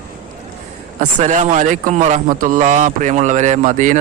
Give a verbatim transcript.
അസ്സലാമു അലൈക്കും വറഹ്മത്തുള്ളാഹി. പ്രിയമുള്ളവരെ, മദീന